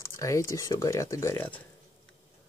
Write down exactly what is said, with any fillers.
А эти все горят и горят.